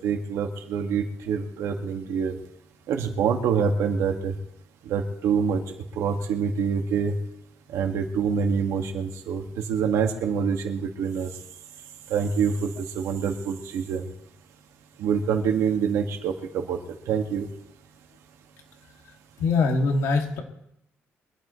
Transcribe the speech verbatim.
break love slowly tear traveling tears. It's bound to happen that that too much proximity, okay, and uh, too many emotions. So this is a nice conversation between us. Thank you for this wonderful season. We'll continue in the next topic about that. Thank you. Yeah, it was nice